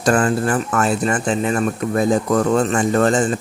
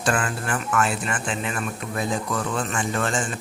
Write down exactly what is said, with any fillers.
ഉത്രാടദിനം ആയതിനാൽ തന്നെ നമുക്ക് വിലക്കുറവ് നല്ലപോലെ അതിന്